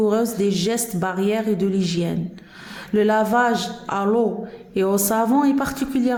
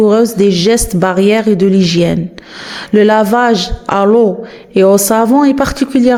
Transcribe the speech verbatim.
des gestes barrières et de l'hygiène. Le lavage à l'eau et au savon est particulièrement